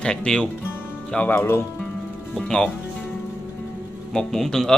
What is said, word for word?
hạt tiêu cho vào luôn, bột ngọt, một muỗng tương ớt.